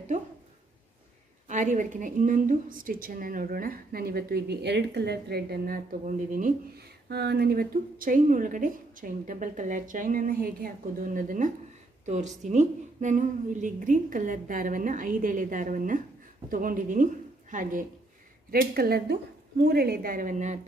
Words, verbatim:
ಆರಿ ವರ್ಕಿನ ಇನ್ನೊಂದು ಸ್ಟಿಚ್ಚನ್ನು ನೋಡೋಣ. ನಾನಿವತ್ತು ಇಲ್ಲಿ ಎರಡು ಕಲರ್ ಥ್ರೆಡನ್ನು ತೊಗೊಂಡಿದ್ದೀನಿ. ನಾನಿವತ್ತು ಚೈನ್ ಒಳಗಡೆ ಚೈನ್ ಡಬಲ್ ಕಲರ್ ಚೈನನ್ನು ಹೇಗೆ ಹಾಕೋದು ಅನ್ನೋದನ್ನು ತೋರಿಸ್ತೀನಿ. ನಾನು ಇಲ್ಲಿ ಗ್ರೀನ್ ಕಲರ್ ದಾರವನ್ನು ಐದು ಎಳೆ ದಾರವನ್ನು ತೊಗೊಂಡಿದ್ದೀನಿ. ಹಾಗೆ ರೆಡ್ ಕಲರ್ದು ಮೂರು ಎಳೆ ದಾರವನ್ನು